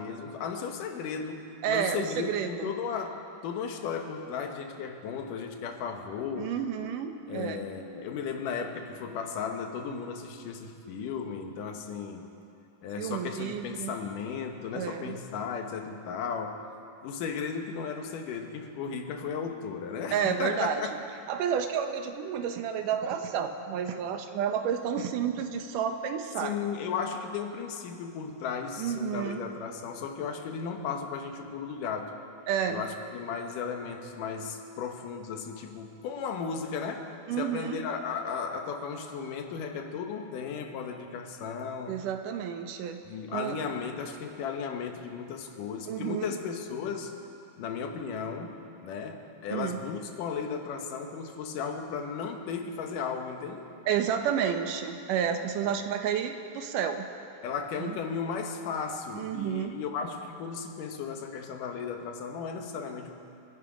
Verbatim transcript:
mesmo, a não ser o segredo. É, o segredo, segredo. Tem toda uma, toda uma história por trás, gente que é contra, gente que é a favor. Uhum, é, é. Eu me lembro na época que foi passado, né, todo mundo assistiu esse filme, então assim, é só questão de pensamento, né, é. só pensar, etc e tal. O segredo que não era um segredo, quem ficou rica foi a autora, né? É verdade. Apesar de que eu acredito muito assim na lei da atração, mas eu acho que não é uma coisa tão simples de só pensar. Sim, eu acho que tem um princípio por trás uhum. da lei da atração, só que eu acho que eles não passam pra gente o pulo do gato. É. Eu acho que tem mais elementos mais profundos, assim, tipo, como uma música, né? Você uhum. aprender a, a, a tocar um instrumento requer todo um tempo, uma dedicação. Exatamente. Um alinhamento, acho que tem que ter alinhamento de muitas coisas. Porque uhum. muitas pessoas, na minha opinião, né? Elas uhum. buscam a lei da atração como se fosse algo para não ter que fazer algo, entende? Exatamente. É, as pessoas acham que vai cair do céu. Ela quer um caminho mais fácil. Uhum. E, e eu acho que quando se pensou nessa questão da lei da atração, não é necessariamente